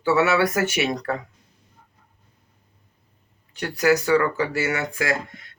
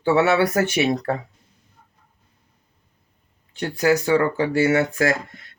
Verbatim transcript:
то вона височенька. Чи це сорок один, а це